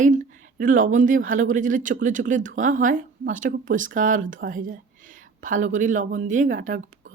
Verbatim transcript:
একটু লবণ দিয়ে ভালো করে যদি চকলে চকলে ধোয়া হয় মাছটা খুব পরিষ্কার ধোয়া হয়ে যায়। ভালো করে লবণ দিয়ে গাটা